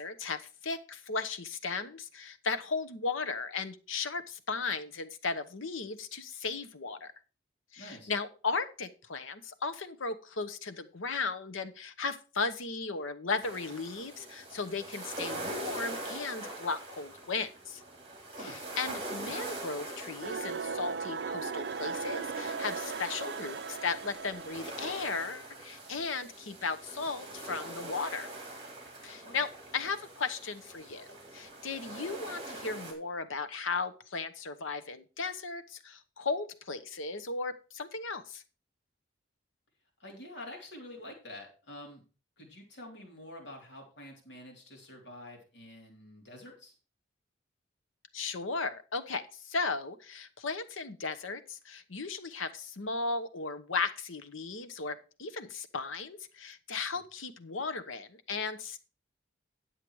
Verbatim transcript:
lizards have thick, fleshy stems that hold water and sharp spines instead of leaves to save water. Nice. Now, Arctic plants often grow close to the ground and have fuzzy or leathery leaves so they can stay warm and block cold winds. And mangrove trees in salty coastal places have special roots that let them breathe air and keep out salt from the water. Now, I have a question for you. Did you want to hear more about how plants survive in deserts, cold places, or something else? Uh, yeah, I'd actually really like that. Um, could you tell me more about how plants manage to survive in deserts? Sure. Okay, so plants in deserts usually have small or waxy leaves or even spines to help keep water in and